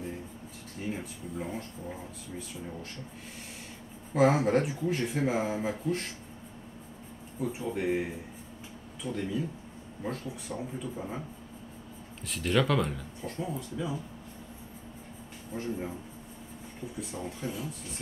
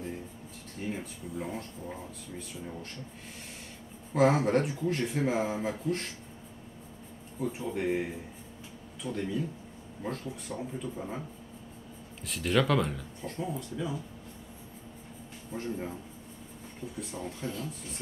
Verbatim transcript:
une petite ligne un petit peu blanche pour voir si oui sur les rochers. Voilà, bah là du coup j'ai fait ma, ma couche autour des, autour des mines. Moi je trouve que ça rend plutôt pas mal. C'est déjà pas mal. Franchement, hein, c'est bien. Hein. Moi j'aime bien. Je trouve que ça rend très bien.